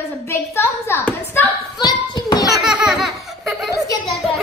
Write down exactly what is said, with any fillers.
It was a big thumbs up and stop punching me. Let's get that back.